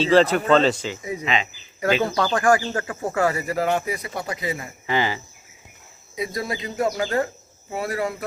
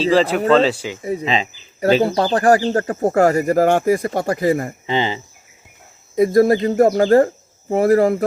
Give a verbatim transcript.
এই গাছে ফল এসে হ্যাঁ এরকম পাতা খাওয়া কিন্তু একটা পোকা আছে যেটা রাতে এসে পাতা খেয়ে নেয় হ্যাঁ এর জন্য কিন্তু আপনাদের পনেরো দিন অন্তর